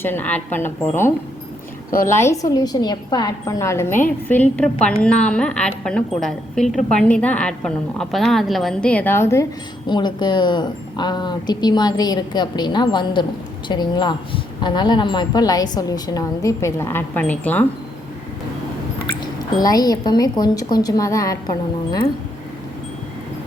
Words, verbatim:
Add பண்ண போகிறோம். So live solution எப்போ ஆட் பண்ணாலுமே ஃபில்ட்ரு பண்ணாமல் ஆட் பண்ணக்கூடாது, ஃபில்ட்ரு பண்ணி தான் ஆட் பண்ணணும். அப்போ தான் அதில் வந்து ஏதாவது உங்களுக்கு திப்பி மாதிரி இருக்குது அப்படின்னா வந்துடும். சரிங்களா? அதனால் நம்ம இப்போ லைவ் சொல்யூஷனை வந்து இப்போ இதில் ஆட் பண்ணிக்கலாம். லை எப்போவுமே கொஞ்சம் கொஞ்சமாக தான் ஆட் பண்ணணுங்க.